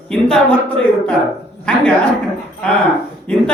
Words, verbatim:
ಇಂಥ ಭಕ್ತರು ಇರ್ತಾರೆ. ಹಂಗ ಇಂಥ